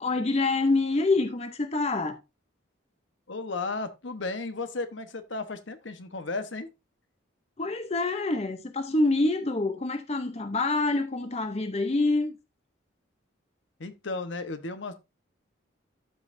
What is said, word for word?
Oi, Guilherme, e aí, como é que você tá? Olá, tudo bem? E você, como é que você tá? Faz tempo que a gente não conversa, hein? Pois é, você tá sumido. Como é que tá no trabalho? Como tá a vida aí? Então, né, eu dei uma,